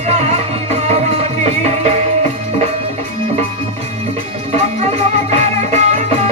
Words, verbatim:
(no speech)